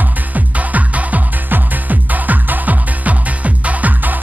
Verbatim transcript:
(no speech)